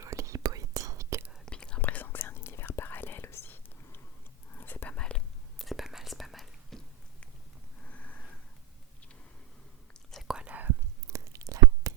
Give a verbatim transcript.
joli, poétique, puis j'ai l'impression que c'est un univers parallèle aussi. C'est pas mal, c'est pas mal, c'est pas mal. C'est quoi la, la